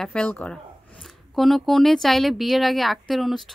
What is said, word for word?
Fail করা। কোনো কোণে চাইলে বিয়ের আগে আক্তের অনুষ্ঠান